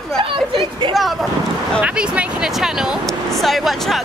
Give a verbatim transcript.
Abby's making a channel, so watch out.